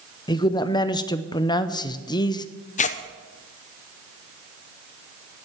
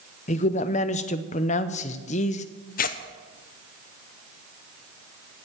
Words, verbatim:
He could not manage to pronounce his G's.